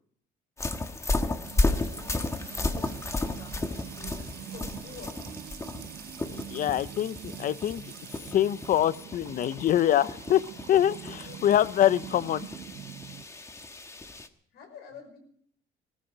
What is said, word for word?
Yeah, I think I think same for us too in Nigeria. We have that in common. Have you ever been?